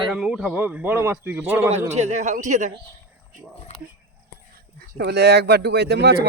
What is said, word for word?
আমি উঠাবো বড় মাছ তুই বড় মাছ উঠিয়ে দেখা উঠিয়ে দেখা বলে একবার ডুবাইতে মাছ